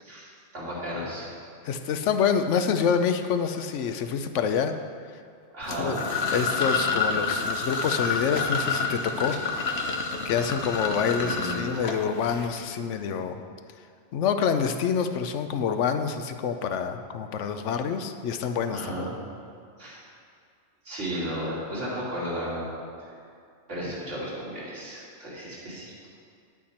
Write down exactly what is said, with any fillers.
Están bacanos. Este, están buenos, más en Ciudad de México, no sé si, si fuiste para allá. Son Ajá. estos como los, los grupos sonideros, no sé si te tocó, que hacen como bailes así medio urbanos, así medio, no clandestinos, pero son como urbanos, así como para, como para los barrios, y están buenos también. Ajá. Sí, no, pues tampoco, la verdad. Pero sí escuchar los papeles. O sea, sí, pues sí.